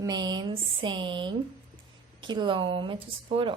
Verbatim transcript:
menos cem quilômetros por hora.